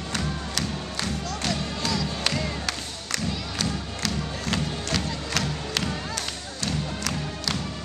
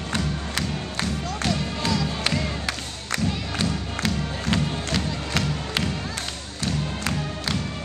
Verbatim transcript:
(no speech)